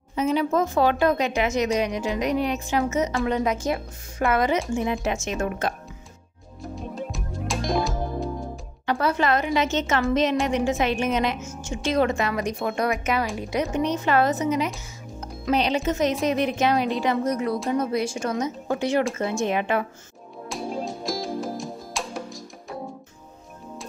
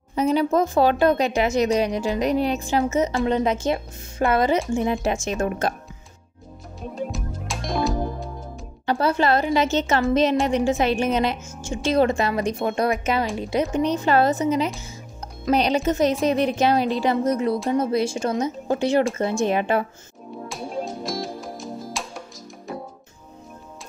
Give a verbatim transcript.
അങ്ങനെ ഇപ്പോൾ ഫോട്ടോ ഒക്കെ അറ്റാച്ച് ചെയ്ത് കഴിഞ്ഞിട്ടുണ്ട്. ഇനി നെക്സ്റ്റ് നമുക്ക് നമ്മൾ ഉണ്ടാക്കിയ ഫ്ലവർ ഇതിന് അറ്റാച്ച് ചെയ്ത് കൊടുക്കാം. അപ്പോൾ ആ ഫ്ലവർ ഉണ്ടാക്കിയ കമ്പി തന്നെ ഇതിൻ്റെ സൈഡിൽ ഇങ്ങനെ ചുറ്റി കൊടുത്താൽ മതി ഫോട്ടോ വെക്കാൻ വേണ്ടിയിട്ട്. പിന്നെ ഈ ഫ്ലവേഴ്സ് ഇങ്ങനെ മേലേക്ക് ഫേസ് ചെയ്തിരിക്കാൻ വേണ്ടിയിട്ട് നമുക്ക് ഗ്ലൂ ഗൺ ഉപയോഗിച്ചിട്ടൊന്ന് ഒട്ടിച്ചു കൊടുക്കുകയും ചെയ്യാം കേട്ടോ.